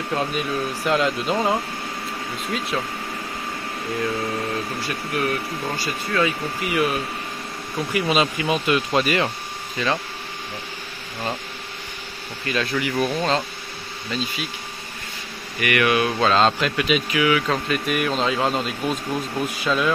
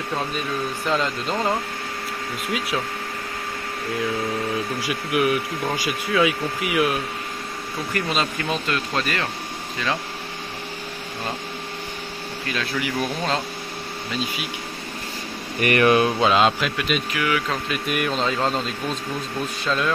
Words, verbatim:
J'ai pu ramener le, ça là-dedans, là, le switch. Et euh, donc j'ai tout, de, tout branché dessus, hein, y, compris, euh, y compris mon imprimante trois D, qui est là. Voilà. Y compris la jolie Voron, là. Magnifique. Et euh, voilà, après peut-être que quand l'été on arrivera dans des grosses, grosses, grosses chaleurs,